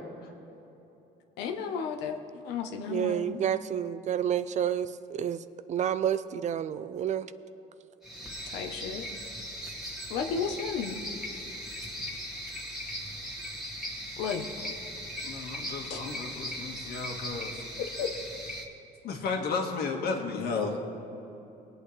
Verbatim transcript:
Ain't nothing wrong with that. I don't see nothing. Yeah, wrong. You got to gotta make sure it's it's not musty down there, you know? Type shit. Lucky, what's wrong? Lucky. No, I'm just, I'm just listening to y'all because the fact that I smell better than y'all.